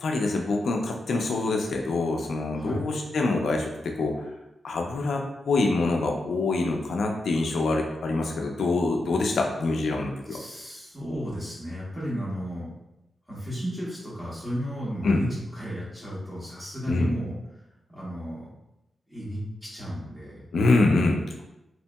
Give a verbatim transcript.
ぱりですね、僕の勝手な想像ですけど、その、はい。どうしても外食ってこう、油っぽいものが多いのかなっていう印象がありありますけど、どうどうでした？ニュージーランドの時は。そうですね。やっぱりあの、あのフィッシュンチップスとかそういうのを毎日うん。彼やっちゃうと、さすがうん。にもう、あの、胃に来ちゃうんで。うんうん。